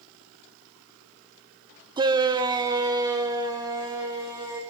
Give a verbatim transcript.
Go!